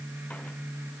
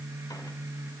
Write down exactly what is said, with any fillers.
(no speech)